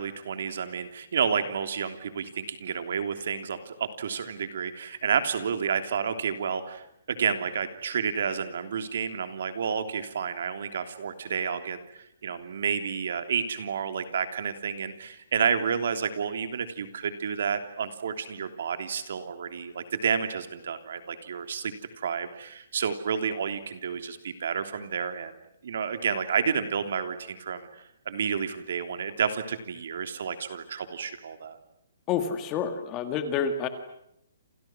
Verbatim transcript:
early twenties, I mean, you know, like most young people, you think you can get away with things up to, up to a certain degree. And absolutely, I thought, okay, well, again, like I treated it as a numbers game, and I'm like, well, okay, fine. I only got four today. I'll get, you know, maybe uh, eight tomorrow, like that kind of thing. And and I realized, like, well, even if you could do that, unfortunately, your body's still already like the damage has been done, right? Like you're sleep deprived. So really, all you can do is just be better from there. And you know, again, like I didn't build my routine from immediately from day one. It definitely took me years to like sort of troubleshoot all that. Oh, for sure. Uh, there, there,